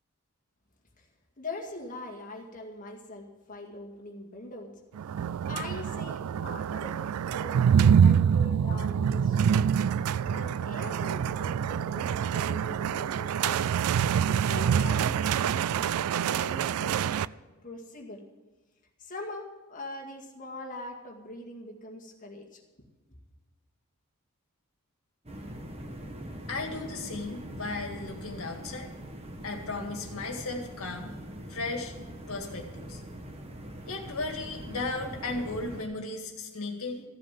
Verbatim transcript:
There's a lie I tell myself while opening windows. I say I pull down the possible. Somehow, uh, the small act of breathing becomes courage. I do the same while looking outside. I promise myself calm, fresh perspectives. Yet worry, doubt, and old memories sneak in.